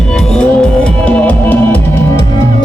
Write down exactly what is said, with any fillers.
(no speech)